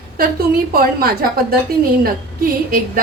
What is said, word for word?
तर तुम्ही पण माझ्या पद्धतीने नक्की एकदा